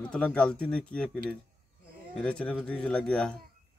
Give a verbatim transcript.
मतलब गलती नहीं की है प्लीज, मेरे चैनल पर लाइक लग गया है।